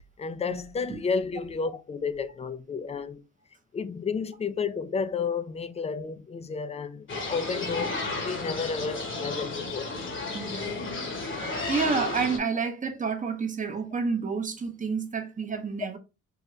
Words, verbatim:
And that's the real beauty of today technology, and it brings people together, make learning easier, and open doors we never ever imagined before. Yeah, and I like that thought what you said, open doors to things that we have never